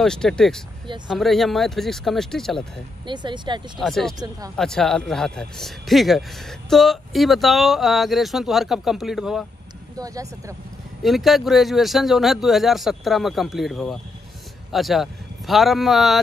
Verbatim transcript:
Statics yes, हमारे यहाँ math physics chemistry चलत है नहीं सर, स्टैटिस्टिक्स अच्छा, ऑप्शन था। अच्छा रहा था, ठीक है। तो ये बताओ ग्रेजुएशन तुम्हारा कब कंप्लीट हुआ? दो हज़ार सत्रह। इनका ग्रेजुएशन जो है दो हज़ार सत्रह में कंप्लीट हुआ। अच्छा, फार्म